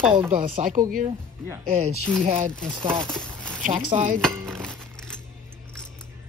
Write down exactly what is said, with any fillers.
Called uh, Cycle Gear. Yeah. And she had in stock trackside.